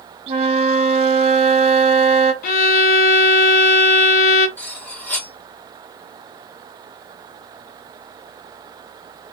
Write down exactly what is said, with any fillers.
(no speech)